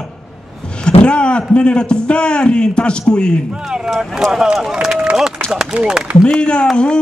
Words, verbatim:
Rahat menevät vääriin taskuihin. Minä